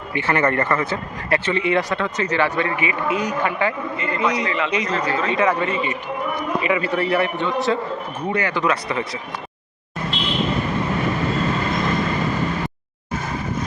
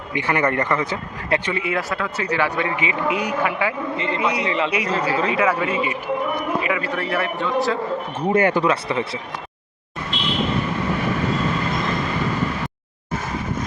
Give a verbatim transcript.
এখানে গাড়ি রাখা হয়েছে। অ্যাকচুয়ালি এই রাস্তাটা হচ্ছে এই যে রাজবাড়ির গেট, এইখানটায় এইটা রাজবাড়ির গেট, এটার ভিতরে এই জায়গায় পুজো হচ্ছে, ঘুরে এত দূর আসতে হয়েছে।